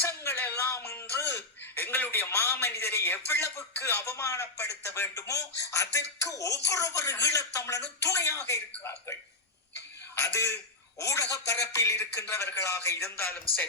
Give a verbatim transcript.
குற்றங்கள் எல்லாம் இன்று எங்களுடைய மாமனிதரை எவ்வளவுக்கு அவமானப்படுத்த வேண்டுமோ அதற்கு ஒவ்வொரு ஈழத்தமிழனும் துணையாக இருக்கிறார்கள். அது ஊடக பரப்பில் இருக்கின்றவர்களாக இருந்தாலும் சரி,